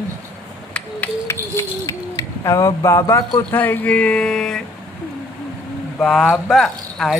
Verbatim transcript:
আমার বাবা কোথায় গে? বাবা